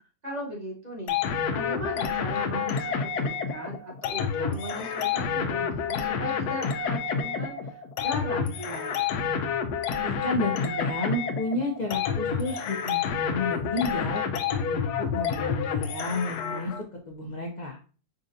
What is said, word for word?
Kalau begitu nih, bagaimana caranya sertifikat atau utang menyesuaikan kebutuhan supaya tidak keracunan garam gimana? Pastikan bank bank punya cara khusus dengan hormon dan ginjal untuk mengontrol garam yang masuk ke tubuh mereka.